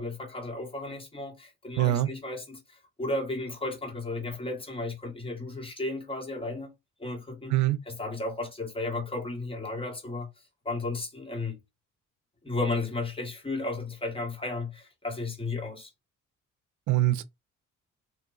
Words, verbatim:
verkatert aufwache nächsten Morgen, dann mache ich's Ja. nicht meistens. Oder wegen Kreuzbandriss, also wegen der Verletzung, weil ich konnte nicht in der Dusche stehen quasi alleine, ohne Krücken. Mhm. Erst da habe ich's auch ausgesetzt, weil ich einfach körperlich nicht in der Lage dazu war. Aber ansonsten, ähm, nur wenn man sich mal schlecht fühlt, außer jetzt vielleicht am Feiern, lasse ich's nie aus. Und